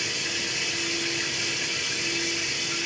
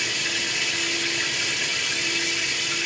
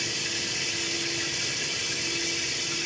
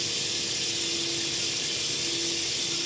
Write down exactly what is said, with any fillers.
(no speech)